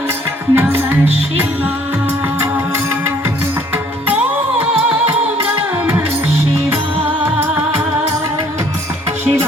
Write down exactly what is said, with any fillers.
Namah Shivaya.